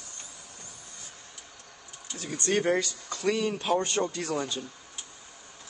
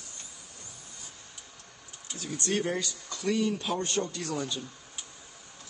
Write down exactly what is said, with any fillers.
As you can see, very clean Power Stroke diesel engine.